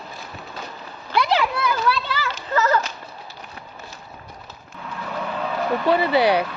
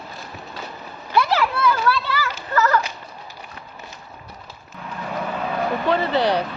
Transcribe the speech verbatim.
What are they?